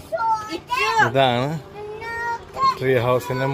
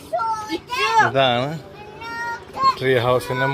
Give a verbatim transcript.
ഇതാണ് ട്രീ ഹൗസിന്റെ